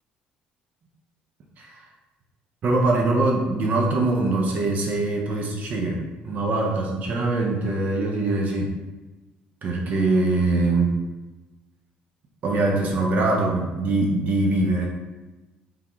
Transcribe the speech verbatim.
Proprio parli proprio di un altro mondo se, se potessi scegliere. Ma guarda, sinceramente io ti direi sì, perché ovviamente sono grato di, di vivere,